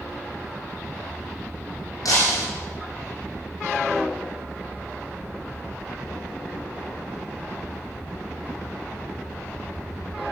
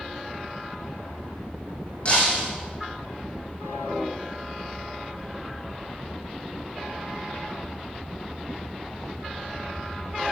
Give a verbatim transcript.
(no speech)